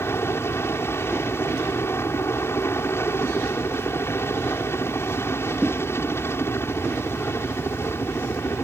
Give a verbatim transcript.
(no speech)